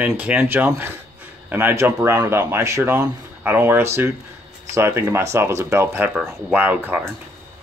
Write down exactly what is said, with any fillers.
and can jump, and I jump around without my shirt on. I don't wear a suit, so I think of myself as a bell pepper wild card.